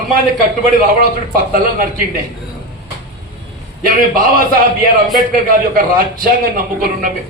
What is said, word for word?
ధర్మాన్ని కట్టుబడి రావణాసుడి పత్తల్లో నరికిండే. మేము బాబాసాహెబ్ బిఆర్ అంబేద్కర్ గారి యొక్క రాజ్యాంగం నమ్ముకొని ఉన్నాం.